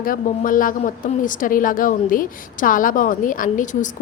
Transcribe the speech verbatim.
బొమ్మల్లాగా మొత్తం హిస్టరీ లాగా ఉంది. చాలా బాగుంది. అన్నీ చూసుకుంటూ